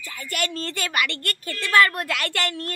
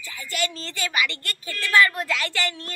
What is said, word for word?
যাই যাই নিয়ে যাই, বাড়ি গিয়ে খেতে পারবো। যাই যাই নিয়ে